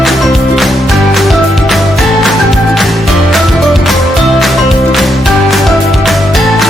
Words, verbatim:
(no speech)